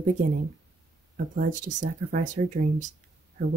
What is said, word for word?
beginning, a pledge to sacrifice her dreams, her